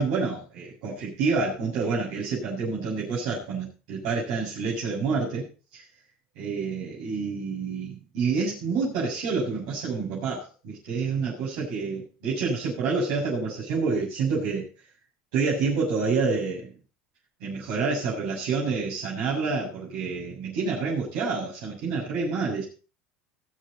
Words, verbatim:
bueno, eh, conflictiva, al punto de, bueno, que él se plantea un montón de cosas cuando el padre está en su lecho de muerte. Eh, y, y es muy parecido a lo que me pasa con mi papá, ¿viste? Es una cosa que, de hecho, no sé, por algo se da esta conversación, porque siento que estoy a tiempo todavía de, de mejorar esa relación, de sanarla, porque me tiene re angustiado, o sea, me tiene re mal.